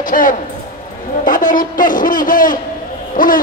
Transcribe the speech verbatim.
তাদের উত্তরসূরি যে পুলিশ